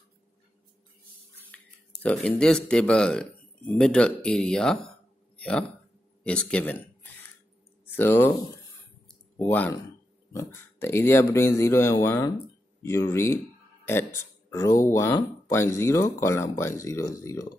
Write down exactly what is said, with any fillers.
So in this table, middle area, yeah, is given. So one, the area between zero and one, you read at row one point zero, column point zero zero.